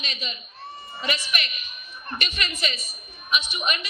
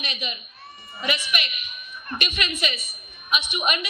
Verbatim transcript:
Respect differences as to understand